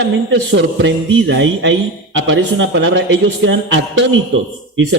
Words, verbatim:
sorprendida, ahí, ahí aparece una palabra, ellos quedan atónitos, dice